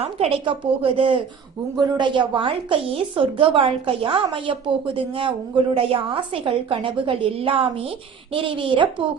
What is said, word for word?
கிடைக்க போகுது. உங்களுடைய வாழ்க்கையே சொர்க்க வாழ்க்கையா அமைய போகுதுங்க. உங்களுடைய ஆசைகள் கனவுகள் எல்லாமே நிறைவேற போகுது.